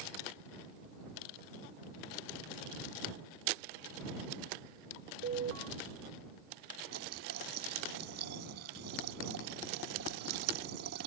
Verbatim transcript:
(no speech)